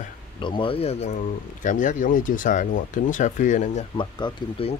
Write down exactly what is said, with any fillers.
độ mới cảm giác giống như chưa xài luôn ạ. Kính sapphire này nha, mặt có kim tuyến